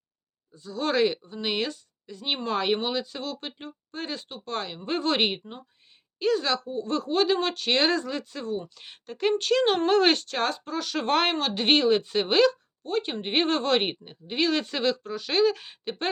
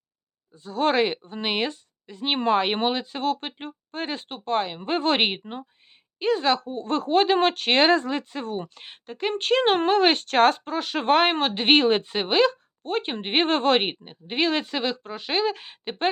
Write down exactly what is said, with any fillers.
згори вниз, знімаємо лицеву петлю, переступаємо виворітну і виходимо через лицеву. Таким чином ми весь час прошиваємо дві лицевих, потім дві виворітних. Дві лицевих прошили, тепер